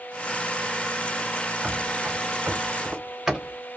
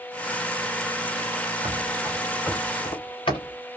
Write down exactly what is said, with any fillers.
(no speech)